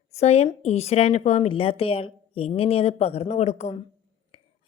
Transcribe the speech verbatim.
സ്വയം ഈശ്വരാനുഭവം ഇല്ലാത്തയാൾ എങ്ങനെ അത് പകർന്നു കൊടുക്കും?